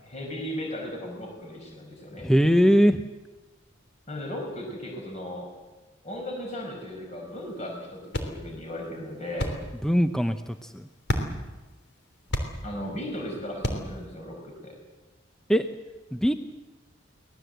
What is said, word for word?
ヘビーメタルとかもロックの一種なんですよね。へえ。なのでロックって結構その音楽ジャンルというか文化の一つというふうに言われているので。文化の一つ。あのビートルズから始まってるんですよ、ロックって。え、ビ